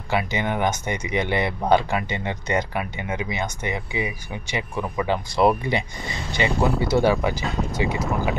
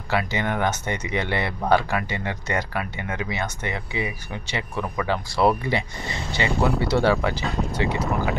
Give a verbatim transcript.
container आसताय तुगेले बार container तेर कंटेनर बी आसताय ओके चेक करून पडटा सगळें चेक करून भितर धाडपाचें कितें कोण